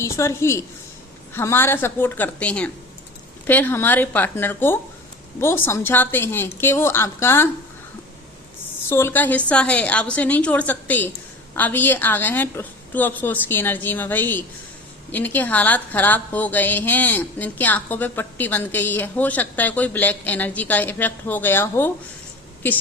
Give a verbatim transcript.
ईश्वर ही हमारा सपोर्ट करते हैं। फिर हमारे पार्टनर को वो समझाते हैं कि वो आपका सोल का हिस्सा है, आप उसे नहीं छोड़ सकते। अब ये आ गए हैं टू ऑफ सोर्स की एनर्जी में भाई। इनके हालात खराब हो गए हैं, इनकी आंखों पे पट्टी बंध गई है। हो सकता है कोई ब्लैक एनर्जी का इफेक्ट हो गया हो